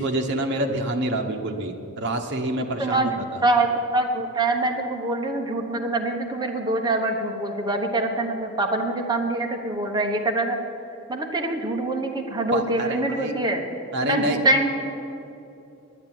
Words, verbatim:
वजह से ना मेरा ध्यान नहीं रहा बिल्कुल भी, रात से ही मैं परेशान होता था। मैं तेरे को बोल रही हूँ झूठ, मतलब अभी भी तू मेरे को दो चार बार झूठ बोल दी। अभी कह रहा था मेरे पापा ने मुझे काम दिया था, फिर बोल रहा है ये कर रहा था। मतलब तेरी भी झूठ बोलने की हद होती है, लिमिट होती है।